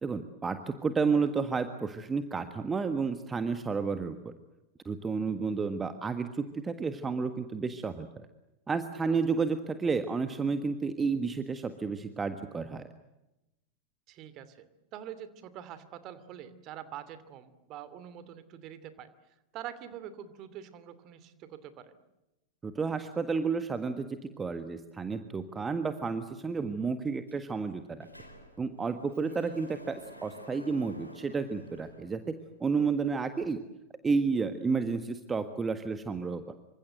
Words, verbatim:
দেখুন, পার্থক্যটা মূলত হয় প্রশাসনিক কাঠামো এবং স্থানীয় সরবরাহের উপর। দ্রুত অনুমোদন বা আগের চুক্তি থাকলে সংগ্রহ কিন্তু বেশ সহজ হয়। আর স্থানীয় যোগাযোগ থাকলে অনেক সময় কিন্তু এই বিষয়টা সবচেয়ে বেশি কার্যকর হয়। ঠিক আছে। তাহলে এই যে ছোট হাসপাতাল হলে যারা বাজেট কম বা অনুমোদন একটু দেরিতে পায়, তারা কিভাবে খুব দ্রুতই সংরক্ষণ নিশ্চিত করতে পারে? ছোট হাসপাতালগুলো সাধারণত যেটি করে যে স্থানীয় দোকান বা ফার্মেসির সঙ্গে মৌখিক একটা সমঝোতা রাখে এবং অল্প করে তারা কিন্তু একটা অস্থায়ী যে মজুদ সেটা কিন্তু রাখে যাতে অনুমোদনের আগেই এই ইমার্জেন্সি স্টকগুলো আসলে সংগ্রহ করে।